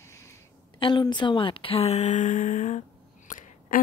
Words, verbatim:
อรุณสวัสดิ์ครับ